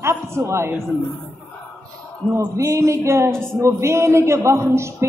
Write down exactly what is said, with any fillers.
abzureisen. Nur wenige, nur wenige Wochen später